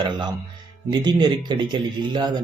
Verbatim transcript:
பெறலாம். நிதி நெருக்கடிகள் இல்லாத